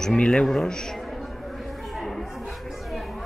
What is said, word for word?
mil euros